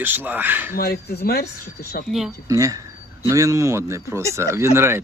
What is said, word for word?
Пішла. Марік, ти змерз, що ти шапку? Ні. Ні? Ну він модний просто, він репер.